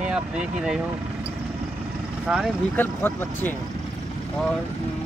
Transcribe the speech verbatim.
आप देख ही रहे हो, सारे व्हीकल बहुत अच्छे हैं और